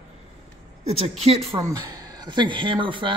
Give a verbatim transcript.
It's a kit from, I think, Hammerfast.